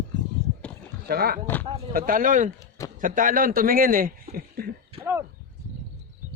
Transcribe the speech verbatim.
Saka, sa talon. Sa talon, tumingin eh. Talon!